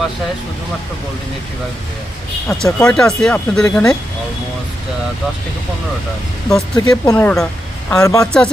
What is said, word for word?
বাসায় শুধুমাত্র golden retriever আছে। আচ্ছা, কয়টা আছে আপনাদের এখানে? অলমোস্ট দশ থেকে পনেরোটা আছে। দশ থেকে পনেরোটা। আর বাচ্চা আছে